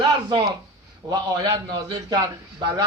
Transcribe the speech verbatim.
در ذات و آیت نازل کرد بله